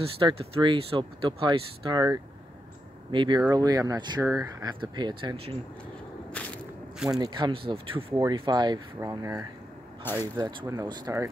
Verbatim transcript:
Start to three, so they'll probably start maybe early. I'm not sure. I have to pay attention when it comes to two forty-five around there. Probably that's when they'll start.